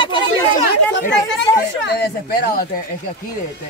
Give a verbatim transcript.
Desesperado, es que aquí de